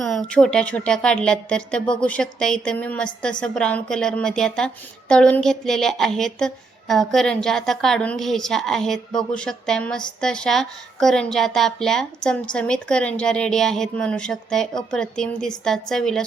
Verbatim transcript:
छोट्या छोट्या काढल्यात तर तर बघू शकता इथं मी मस्त असं ब्राऊन कलरमध्ये आता तळून घेतलेले आहेत करंज्या. आता काढून घ्यायच्या आहेत. बघू शकताय मस्त अशा करंज्या आता आपल्या चमचमीत करंज्या रेडी आहेत म्हणू शकताय. अप्रतिम दिसतात, चवीला